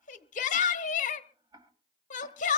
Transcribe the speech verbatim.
Get out of here! We'll kill